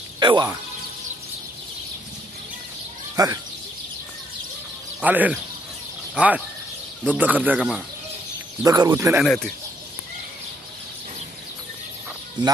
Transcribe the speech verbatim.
اوعى. ها على هنا. تعال. ده الدكر ده يا جماعه، دكر واتنين اناتي.